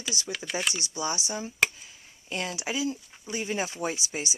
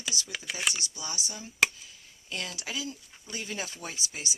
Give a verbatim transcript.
This with the Betsy's Blossom, and I didn't leave enough white space.